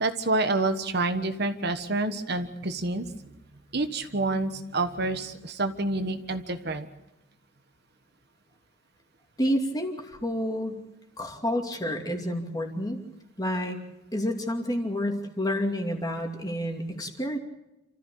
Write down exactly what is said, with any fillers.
That's why I love trying different restaurants and cuisines. Each one offers something unique and different. Do you think food culture is important? Like, is it something worth learning about in experience?